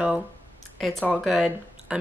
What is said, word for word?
So it's all good.